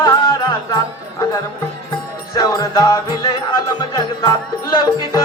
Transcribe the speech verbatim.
शौरदा विले आलम जगता लौकिक